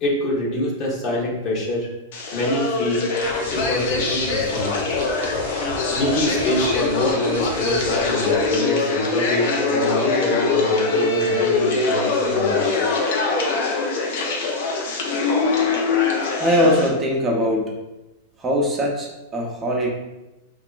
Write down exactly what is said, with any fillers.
It could reduce the silent pressure many feel psychologically informal, making space for more honest conversation where limits empathy and maybe avoid complaining very life around you. I also think about how such a holiday